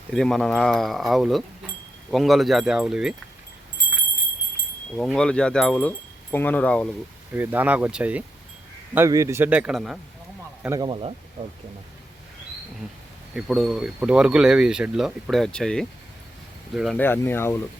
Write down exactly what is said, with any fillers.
ఇది మన ఆవులు, ఒంగోలు జాతి ఆవులు. ఇవి ఒంగోలు జాతి ఆవులు, పొంగనూరు ఆవులు. ఇవి దానాకు వచ్చాయి. నా వీటి షెడ్ ఎక్కడన్నా? వెనకమల. ఓకేనా. ఇప్పుడు ఇప్పటి వరకు లేవు ఈ షెడ్లో, ఇప్పుడే వచ్చాయి. చూడండి అన్ని ఆవులు.